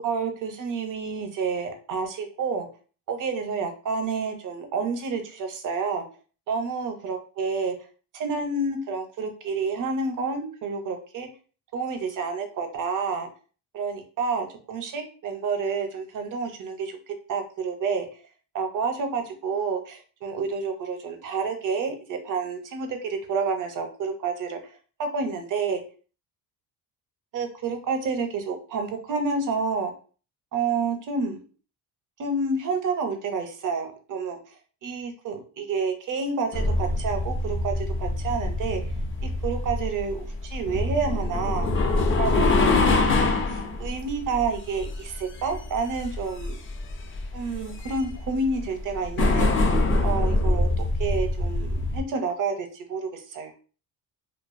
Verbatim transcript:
그걸 교수님이 이제 아시고 거기에 대해서 약간의 좀 언지를 주셨어요. "너무 그렇게 친한 그런 그룹끼리 하는 건 별로 그렇게 도움이 되지 않을 거다. 그러니까 쪼끔씩 멤버를 좀 변동을 주는 게 좋겠다, 그룹에."라고 하셔 가지고 좀 의도적으로 좀 다르게 이제 반 친구들끼리 돌아가면서 그룹 과제를 하고 있는데 그 그룹 과제를 계속 반복하면서 어 좀 좀 현타가 올 때가 있어요. 너무 이 그 이게 개인 과제도 같이 하고 그룹 과제도 같이 하는데 '이 그룹 과제를 굳이 왜 해야 하나?'라는 '의미가 이게 있을까?'라는 좀 좀 그런 고민이 될 때가 있는데 어 이걸 어떻게 좀 헤쳐나가야 될지 모르겠어요.